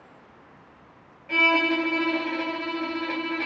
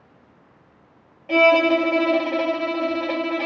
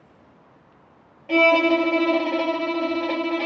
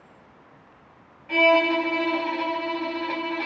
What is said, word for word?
(no speech)